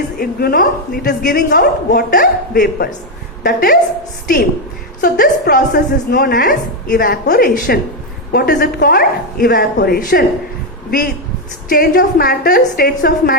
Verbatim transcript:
you know, it is giving out water vapors. That is steam. So this process is known as evaporation. What is it called? Evaporation. We change of matter, states of matter.